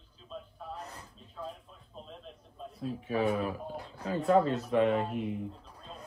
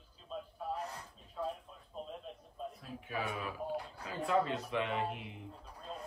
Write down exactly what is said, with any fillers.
I think, uh, I think it's obvious that he